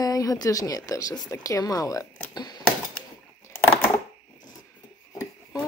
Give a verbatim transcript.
Chociaż nie, też jest takie małe.